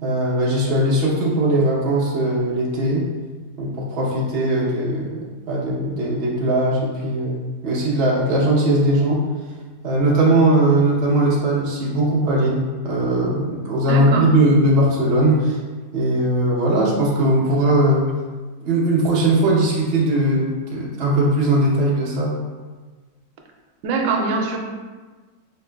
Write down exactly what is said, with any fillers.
Euh, bah, j'y suis allé surtout pour les vacances euh, l'été, donc pour profiter euh, de, bah, de- des des plages et puis euh, mais aussi de la, de la gentillesse des gens. Euh, notamment, euh, notamment l'Espagne, j'y suis beaucoup allé, euh, aux alentours D'accord. de, de Barcelone. Et euh, voilà, je pense qu'on pourra euh, une, une prochaine fois discuter de, de- un peu plus en détail de ça. D'accord, bien sûr.